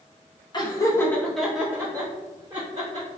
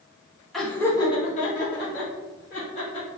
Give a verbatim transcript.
(no speech)